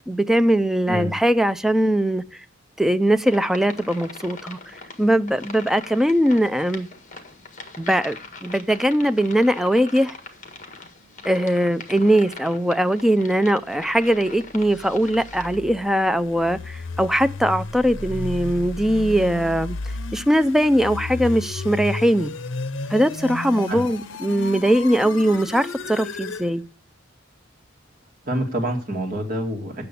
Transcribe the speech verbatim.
بتعمل إمم. الحاجة عشان ت الناس اللي حواليها تبقى مبسوطة، ب ب بابقى كمان آمم ب باتجنب إن أنا أواجه آآ الناس أو أواجه إن أنا حاجة ضايقتني فأقول لأ عليها أو أو حتى أعترض إن دي مش مناسباني أو حاجة مش مريحاني، فده بصراحة موضوع فاهمِك. مضايقني أوي ومش عارفة أتصرّف فيه إزاي. فاهمِك طبعًا في الموضوع ده وأك